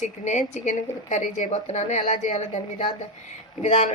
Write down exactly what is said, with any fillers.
Chicken chicken curry చేయబోతున్నాను. ఎలా చేయాలో దాని విధానం విధానం